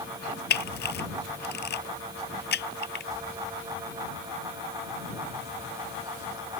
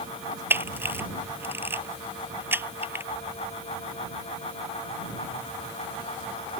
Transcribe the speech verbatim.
(no speech)